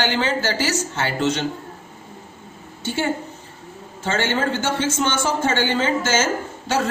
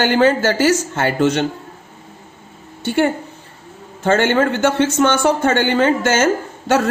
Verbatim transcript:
Element that is hydrogen, ठीक है। Third element with the fix mass of third element, then the